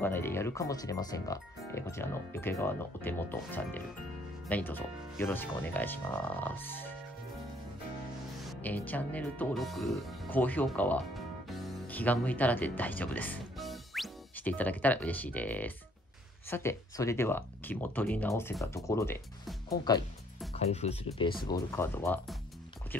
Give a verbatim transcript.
わないでやるかもしれませんが、えー、こちらのよけがわのお手元チャンネル、何卒よろしくお願いします。えー、チャンネル登録、高評価は気が向いたらで大丈夫です。していただけたら嬉しいです。さて、それでは気も取り直せたところで、今回開封するベースボールカードはこちら。